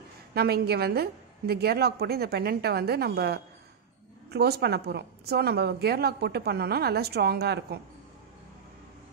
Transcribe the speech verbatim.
நம்ம இங்கே வந்து இந்த கியர் லாக் போட்டு இந்த பெண்டன்ட்டை வந்து நம்ம க்ளோஸ் பண்ண போகிறோம். ஸோ நம்ம கியர் லாக் போட்டு பண்ணோன்னா நல்லா ஸ்ட்ராங்காக இருக்கும்.